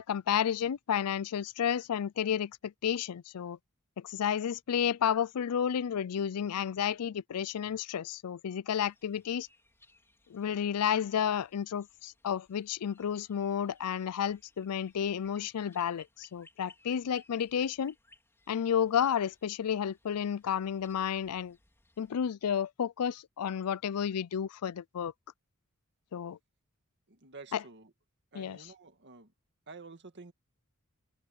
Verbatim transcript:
comparison, financial stress, and career expectations. So, exercises play a powerful role in reducing anxiety, depression, and stress. So, physical activities will realize the interests of which improves mood and helps to maintain emotional balance. So, practice like meditation and yoga are especially helpful in calming the mind and improves the focus on whatever we do for the work. So, That's I, true. And you yes, know, uh, I also think